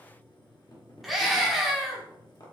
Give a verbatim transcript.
(no speech)